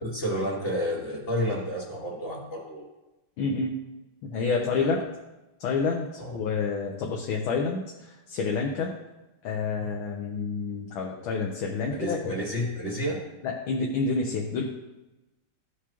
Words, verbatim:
سريلانكا، تايلاند اسمع برضو عن برضو. م- م. هي تايلاند تايلاند اه. و طب بص، هي تايلاند، سريلانكا، آم، هقول لك تايلاند، سريلانكا. ماليزيا ماليزيا ماليزيا. لا، إند... اندونيسيا دول.